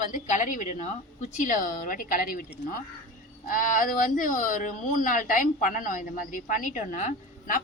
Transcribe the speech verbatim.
வந்து கிளறி விடணும், குச்சியில் ஒரு வாட்டி கிளறி விட்டுடணும். அது வந்து ஒரு மூணு நாலு டைம் பண்ணணும். இந்த மாதிரி பண்ணிட்டோன்னா